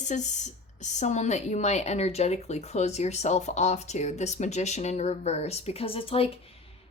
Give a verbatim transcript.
This is someone that you might energetically close yourself off to, this Magician in reverse, because it's like